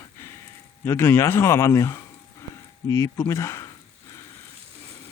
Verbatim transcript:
여기는 야생화가 많네요. 이쁩니다.